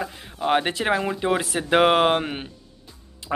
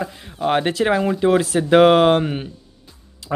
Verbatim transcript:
de cele mai multe ori se dă